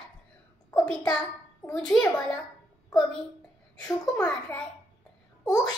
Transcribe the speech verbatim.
কবিতা বুঝিয়ে বলা কবি সুকুমার রায়। ও